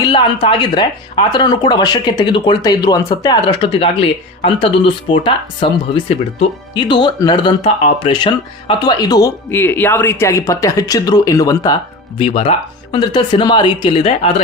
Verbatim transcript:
ಇಲ್ಲ ಅಂತ ಆಗಿದ್ರೆ ಆತನನ್ನು ಕೂಡ ವಶಕ್ಕೆ ತೆಗೆದುಕೊಳ್ತಾ ಇದ್ರು ಅನ್ಸುತ್ತೆ. ಆದ್ರೆ ಅಷ್ಟೊತ್ತಿಗಾಗ್ಲಿ ಅಂಥದ್ದೊಂದು ಸ್ಫೋಟ ಸಂಭವಿಸಿ ಬಿಡ್ತು. ಇದು ನಡೆದಂತ ಆಪರೇಷನ್ ಅಥವಾ ಇದು ಯಾವ ರೀತಿಯಾಗಿ ಪತ್ತೆ ಹಚ್ಚಿದ್ರು ಎನ್ನುವಂತ ವಿವರ ಒಂದು ರೀತಿಯ ಸಿನಿಮಾ ರೀತಿಯಲ್ಲಿದೆ. ಆದ್ರೆ